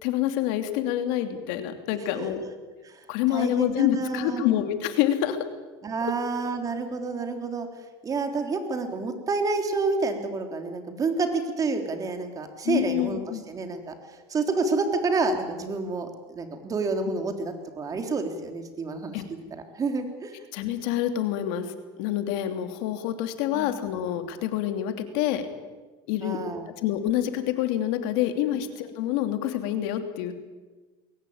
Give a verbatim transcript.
手放せない、捨てられないみたいな、なんかもう、これもあれも大変だ全部使うかな。もみたいな。ああ、なるほどなるほど。いや、だやっぱなんかもったいない症みたいなところがね、なんか文化的というかね、なんかう生来のものとしん。てね、なんか、そういうところで育ったから、なんか自分もなんか同様なものを持ってたってところはありそうですよね、ちょっと今のいや、話聞いてたら。めちゃめちゃあると思います。なので、もう方法としては、そのカテゴリーに分けているあその同じカテゴリーの中で、今必要なものを残せばいいんだよっていう